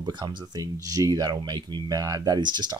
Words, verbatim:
becomes a thing. Gee, that'll make me mad. That is just a